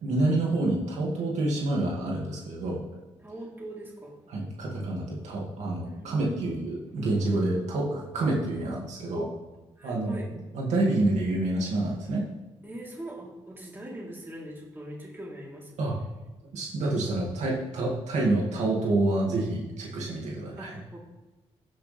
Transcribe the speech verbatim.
南の方にタオ島という島があるんですけれど、タオ島ですか？はい、カタカナでタオ、あの、亀っていう現地語でタオ、亀っていう意味なんですけど、あの、はい、まあ、ダイビングで有名な島なんですね。えー、そう、あ、私ダイビングするんで、ちょっとめっちゃ興味あります。あ、だとしたらタイ、タタイのタオ島はぜひチェックしてみてください。